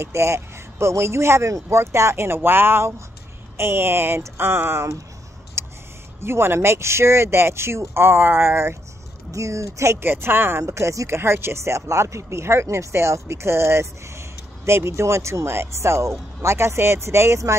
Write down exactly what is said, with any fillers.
like that. But when you haven't worked out in a while and um, you want to make sure that you are, you take your time, because you can hurt yourself. A lot of people be hurting themselves because they be doing too much. So like I said, today is my